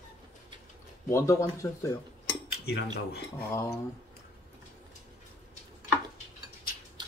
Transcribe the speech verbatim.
뭐 한다고 안 드셨어요? 일한다고. 아.